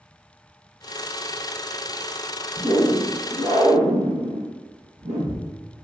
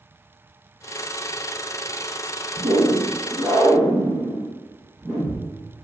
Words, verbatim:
(no speech)